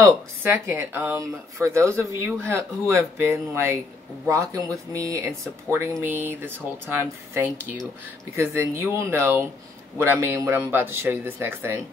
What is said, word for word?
Oh, second, um, for those of you ha who have been like rocking with me and supporting me this whole time, thank you. Because then you will know what I mean when I'm about to show you this next thing.